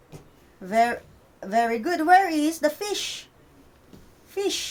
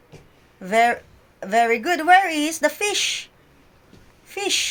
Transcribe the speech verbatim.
Very, very good. Where is the fish? Fish.